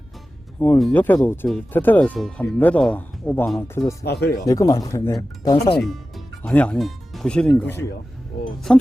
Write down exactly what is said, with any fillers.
오늘 옆에도 저 테테라에서 한 메다 오버 하나 터졌어요. 아 그래요? 내 거 말고요. 네. 다른 사람. 아니 아니 부실인가? 부실이요? 어.